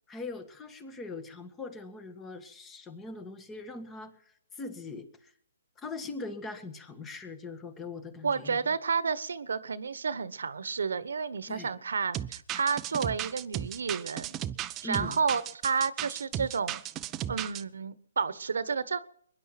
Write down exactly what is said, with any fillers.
还有他是不是有强迫症，或者说什么样的东西让他自己，他的性格应该很强势，就是说给我的感觉有，我觉得她的性格肯定是很强势的，因为你想想对，看，她作为一个女艺人，然嗯后她就是这种，嗯，保持的这个正